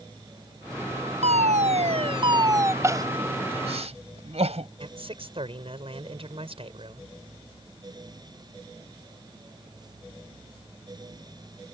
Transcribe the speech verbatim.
No. At six thirty, Ned Land entered my stateroom.